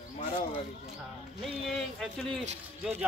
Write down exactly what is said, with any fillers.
मारा होगा किसी। हाँ नहीं, ये एक्चुअली जो